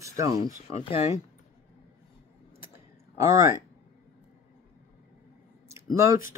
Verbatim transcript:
stones, okay? All right. Lodestone.